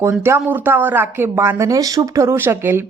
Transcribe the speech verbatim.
कोणत्या मुहूर्तावर राखे बांधणे शुभ ठरू शकेल